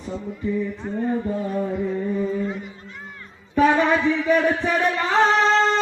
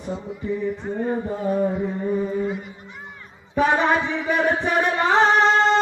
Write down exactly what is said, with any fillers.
समकेच दारे तानाजी गड चढला